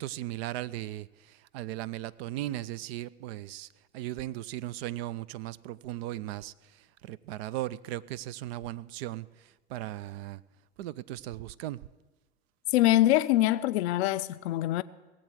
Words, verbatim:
similar al de, al de la melatonina, es decir, pues ayuda a inducir un sueño mucho más profundo y más reparador, y creo que esa es una buena opción para pues lo que tú estás buscando. Sí, me vendría genial porque la verdad eso es como que me